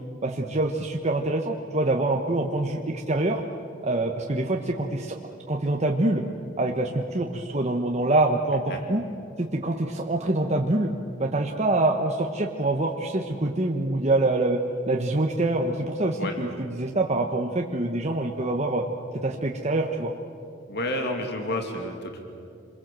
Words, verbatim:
bah, c'est déjà aussi super intéressant, tu vois, d'avoir un peu un point de vue extérieur. Heu, parce que des fois, tu sais, quand tu es quand tu es dans ta bulle avec la sculpture, que ce soit dans le dans l'art ou peu importe où, tu sais, tu quand tu es entré dans ta bulle, bah, tu arrives pas à en sortir pour avoir, tu sais, ce côté où il y a la la la vision extérieure. Donc c'est pour ça aussi Ouais. que je te disais ça par rapport au fait que des gens, ils peuvent avoir, heu, cet aspect extérieur, tu vois? Ouais, non, mais je vois, c'est tu tout